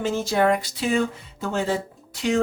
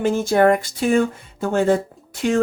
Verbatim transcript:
Mini J R X two, the way that two